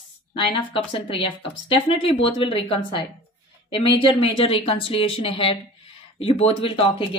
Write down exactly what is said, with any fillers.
Nine of Cups and Three of Cups. Definitely both will reconcile. A major, major reconciliation ahead. You both will talk again.